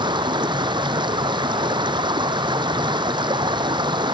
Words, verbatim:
(no speech)